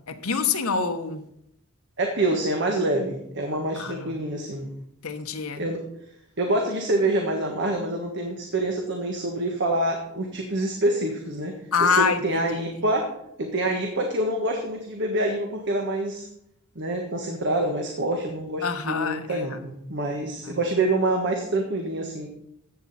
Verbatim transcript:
É Pilsen ou... É Pilsen, é mais leve. É uma mais Ah, tranquilinha, assim. entendi. Eu, eu gosto de cerveja mais amarga, mas eu não tenho muita experiência também sobre falar os tipos específicos, né? Eu sei Ah, que tem a entendi. I P A, e tem a I P A que eu não gosto muito de beber a I P A porque ela é mais, né, concentrada, mais forte, eu não gosto de beber Aham, muita é. I P A. Mas eu gosto de beber uma mais tranquilinha, assim.